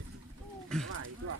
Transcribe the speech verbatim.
Wah, itu ah.